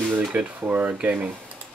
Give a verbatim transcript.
really good for gaming.